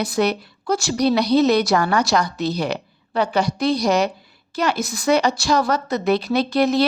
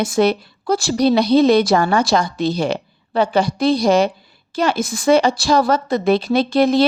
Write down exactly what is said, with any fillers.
से कुछ भी नहीं ले जाना चाहती है। वह कहती है, क्या इससे अच्छा वक्त देखने के लिए